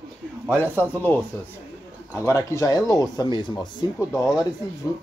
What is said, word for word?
Olha essas louças. Agora aqui já é louça mesmo, ó. cinco dólares e